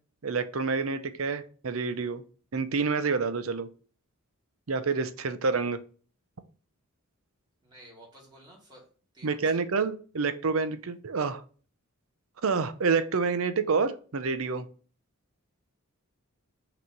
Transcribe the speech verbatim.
Electromagnetic है, radio. इन तीन में से ही बता दो चलो, या फिर स्थिर तरंग। नहीं, वापस बोलना फ- तीन ऑप्शन। मैकेनिकल, इलेक्ट्रोमैग्नेटिक, इलेक्ट्रोमैग्नेटिक और रेडियो।